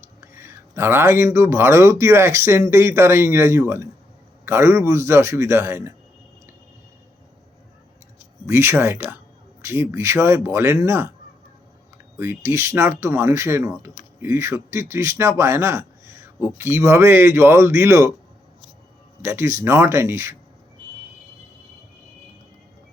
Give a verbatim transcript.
তারা কিন্তু ভারতীয় অ্যাকসেন্টেই তারা ইংরাজি বলেন, কারোর বুঝতে অসুবিধা হয় না। বিষয়টা যে বিষয় বলেন না, ওই তৃষ্ণার্ত মানুষের মতো, এই সত্যি তৃষ্ণা পায় না, ও কিভাবে জল দিল, that is not an issue.